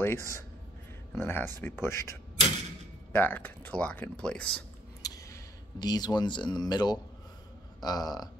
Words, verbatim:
place, and then it has to be pushed back to lock in place. These ones in the middle, uh,